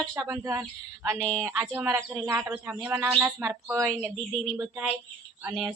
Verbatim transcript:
રક્ષાબંધન અને આજે અમારા ઘરે લાડવા મહેમાન આવવાના છે, મારા ફઈ ને દીદી ની બધાય અને